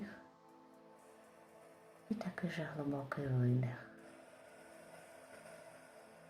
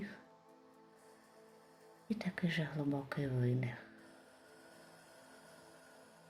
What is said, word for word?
І такий же глибокий видих.